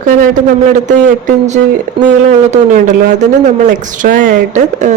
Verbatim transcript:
ായിട്ട് നമ്മളെടുത്ത് എട്ട് ഇഞ്ച് നീളമുള്ള തുണി ഉണ്ടല്ലോ അതിന് നമ്മൾ എക്സ്ട്രാ ആയിട്ട്